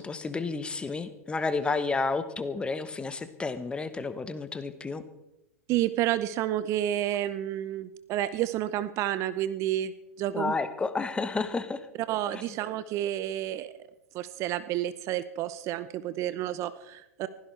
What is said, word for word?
Posti bellissimi, magari vai a ottobre o fine a settembre, te lo godi molto di più. Sì, però diciamo che, mhmm, vabbè, io sono campana, quindi gioco un Ah, ecco. però diciamo che forse la bellezza del posto è anche poter, non lo so, uhm